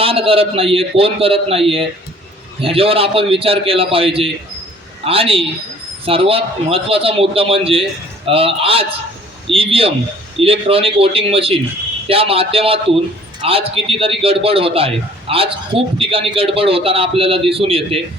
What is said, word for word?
करत नाहीये, कोण करत नाहीये, ह्याच्यावर आपण विचार केला पाहिजे। आणि सर्वात महत्त्वाचा मुद्दा म्हणजे आज E V M electronic voting machine त्या माध्यमातून आज कितीतरी गडबड होत आहे। आज खूप ठिकाणी गडबड होताना आपल्याला दिसून येते।